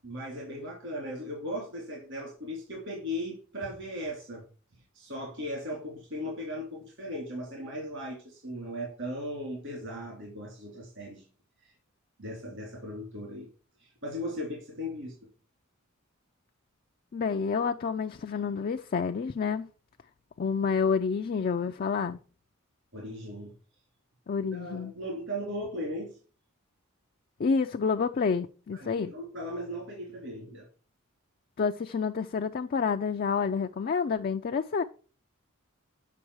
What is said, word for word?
Mas é bem bacana. Eu gosto desse, delas, por isso que eu peguei para ver essa. Só que essa é um pouco, tem uma pegada um pouco diferente. É uma série mais light, assim, não é tão pesada igual essas outras séries dessa, dessa produtora aí. Mas e você, o que que você tem visto? Bem, eu atualmente estou vendo duas séries, né? Uma é Origem, já ouviu falar? Origem. Tá Origem. no, tá no Globoplay, não é isso? Isso, Globoplay. Isso aí. Eu falar, mas não peguei pra ver ainda. Tô assistindo a terceira temporada já, olha, recomendo, é bem interessante.